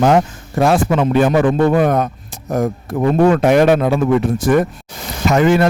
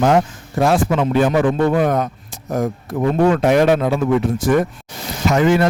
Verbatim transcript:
Cross பண்ண முடியாமல் ரொம்பவும் ரொம்பவும் டயர்டாக நடந்து போயிட்டு இருந்துச்சு. ஹைவேனால